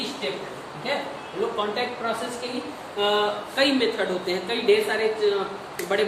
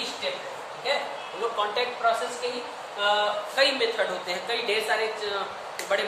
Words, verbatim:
Step है, ठीक है। हम लोग कॉन्टैक्ट प्रोसेस के ही कई मेथड होते हैं, कई ढेर सारे बड़े